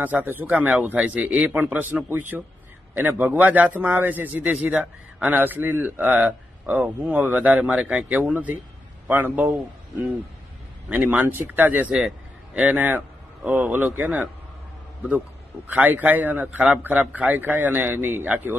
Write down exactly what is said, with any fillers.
સાથે શું કામે આવું થાય છે એ પણ પ્રશ્ન પૂછ્યો. એને ભગવા જ હાથમાં આવે છે સીધે સીધા. અને અશ્લીલ હું હવે વધારે મારે કાંઈ કહેવું નથી, પણ બહુ એની માનસિકતા જે છે એને ઓલો કે ને બધું ખાઈ ખાઈ અને ખરાબ ખરાબ ખાઈ ખાઈ અને એની આખી